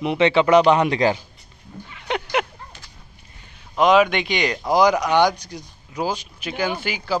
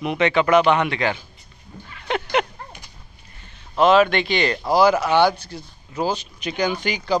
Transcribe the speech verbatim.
मुंह पे कपड़ा बांध कर। और देखिए, और आज रोस्ट चिकन सीख कबाब